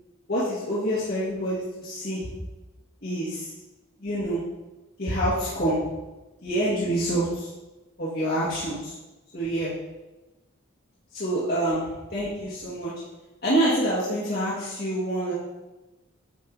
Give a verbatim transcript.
What is obvious for everybody to see is, you know, the outcome, the end result of your actions. So yeah. So um, thank you so much. I know I said I was going to ask you one